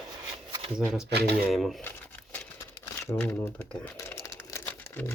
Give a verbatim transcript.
Зараз порівняємо, що воно таке.